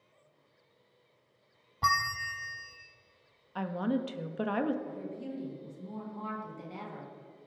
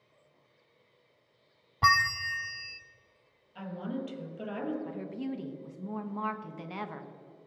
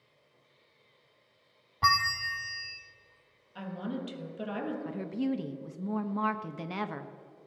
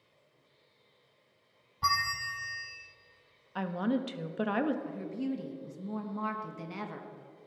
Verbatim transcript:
I wanted to, but I was... But her beauty was more marked than ever.